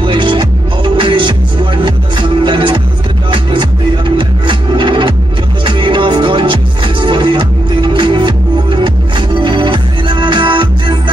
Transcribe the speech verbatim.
(no speech)